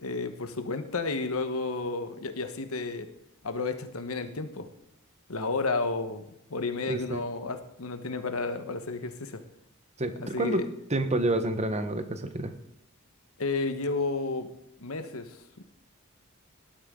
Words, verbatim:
eh, por su cuenta y luego, y, y así te aprovechas también el tiempo, la hora o hora y media Sí, que sí. uno, ha- uno tiene para, para hacer ejercicio. Sí. ¿Tú Así cuánto que tiempo llevas entrenando de casualidad? eh, llevo meses,